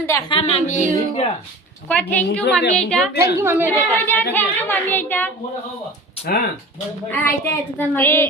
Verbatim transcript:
দেখা মামি কয় থ্যাংক ইউ মামি এটা থ্যাংক ইউ মামি এটা কয় দিয়া থ্যাংক ইউ মামি এটা হ্যাঁ আইতা এটা